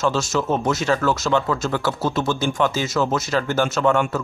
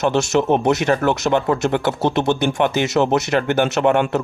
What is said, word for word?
সদস্য ও বসিরহাট লোকসভার পর্যবেক্ষক কুতুবুদ্দিন ফাতিহি সহ বসিরহাট বিধানসভার অন্তর্গত